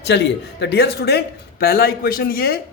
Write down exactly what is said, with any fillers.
चलिए तो dear student, पहला इक्वेशन ये